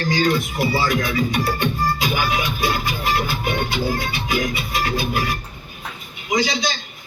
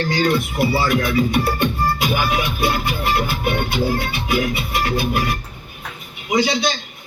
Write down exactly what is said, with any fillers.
Emilio Escobar, galinha. Hoje é de...